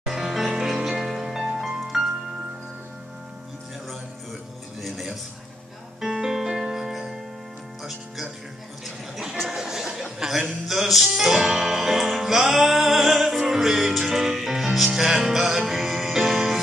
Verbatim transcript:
that right? Is it an F? I bust a gut here. When the storm life rages, stand by me.